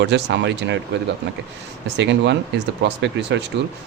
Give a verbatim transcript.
Summary generate করে দেবে আপনাকে। The second one is the prospect research tool.